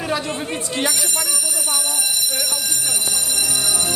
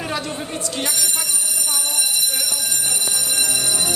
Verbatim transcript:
Radio Wybicki, jak się pani podobało audycja nasza?